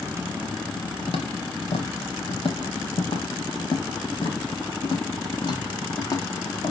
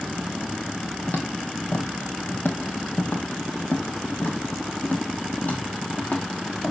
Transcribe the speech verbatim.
(no speech)